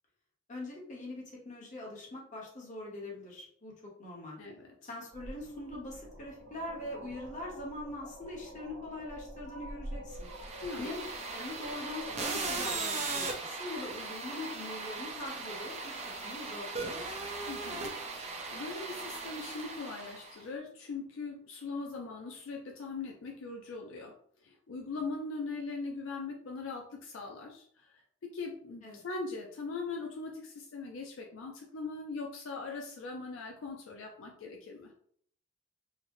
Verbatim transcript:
Öncelikle yeni bir teknolojiye alışmak başta zor gelebilir. Bu çok normal. Evet. Sensörlerin sunduğu basit grafikler ve uyarılar zamanla aslında işlerini kolaylaştırdığını göreceksin. Yine Hımm. yani doğrudan kullanıcı bilgilerini verebilirsin ya da uygulamanın önerilerini takip ederek ilk takımını zorlayabilirsin. Hı hı. Böyle bir sistem işimi kolaylaştırır çünkü sulama zamanını sürekli tahmin etmek yorucu oluyor. Uygulamanın önerilerine güvenmek bana rahatlık sağlar. Peki, Evet. sence tamamen otomatik sisteme geçmek mantıklı mı yoksa ara sıra manuel kontrol yapmak gerekir mi?